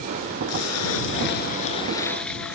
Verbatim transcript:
(no speech)